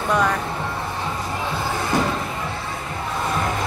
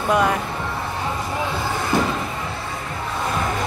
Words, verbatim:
Bye.